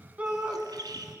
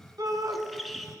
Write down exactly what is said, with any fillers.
(no speech)